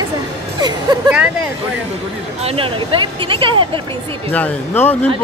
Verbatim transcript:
Cállate. Ah, no, no, tiene que desde el principio. Ya, no, no importa.